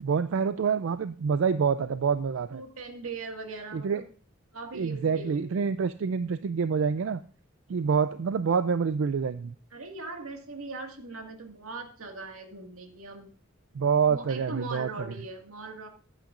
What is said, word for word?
बॉन fire हो तो यार वहाँ पे मजा ही बहुत आता है, बहुत मजा आता है। ट्रूथ एंड डेयर वगैरह, इतने मतलब काफी गेम्स एग्जैक्टली exactly, खेले। इतने इंटरेस्टिंग इंटरेस्टिंग गेम हो जाएंगे ना कि बहुत मतलब बहुत मेमोरीज बिल्ड हो जाएंगी। अरे यार वैसे भी यार शिमला में तो बहुत जगह है घूमने की। हम बहुत मो- जगह एक है तो भाई, मॉल बहुत रोड जगह ही है। है, मॉल रोड